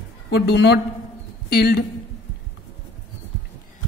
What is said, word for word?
वो do not yield